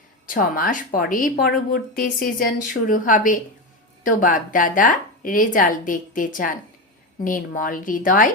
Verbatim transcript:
ছ মাস পরেই পরবর্তী সিজন শুরু হবে। তো বাপ দাদা রেজাল্ট দেখতে চান। নির্মল হৃদয়